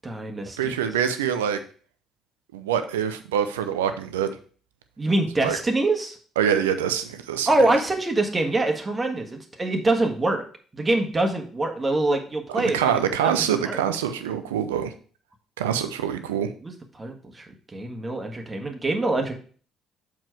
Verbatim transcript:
Dynasty. Pretty sure it's basically like What If, but for The Walking Dead. You mean Destinies? Like, oh yeah, yeah, Destiny. Destiny. Oh, I sent you this game. Yeah, it's horrendous. It's it doesn't work. The game doesn't work. Like you'll play the con- it. The concept, the concept's real cool though. Concept's really cool. What was the publisher? Game Mill Entertainment. Game Mill Entertainment.